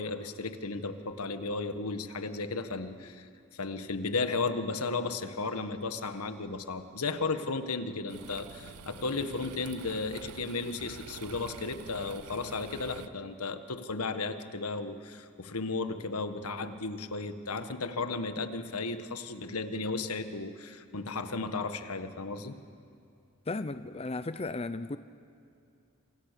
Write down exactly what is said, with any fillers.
ابستريكت اللي انت بتحط عليه بي اي رولز حاجات زي كده. فال ففي البدايه الحوار بيبقى سهل اه، بس الحوار لما يتوسع معاك بيبقى صعب، زي حوار الفرونت اند كده. انت هتقول لي الفرونت اند اتش تي ام ال وسي اس اس وجافا سكريبت وخلاص على كده، لا ده انت تدخل بقى على رياكت بقى وفريم ورك بقى وبتعدي وشويه، عارف انت الحوار لما يتقدم في اي تخصص بتلاقي الدنيا وسعت و... وانت حرفيا ما تعرفش حاجه، فاهم قصدي؟ فاهمك. انا على فكره انا لما كنت